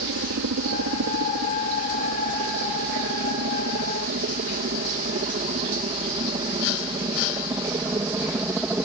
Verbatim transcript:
(no speech)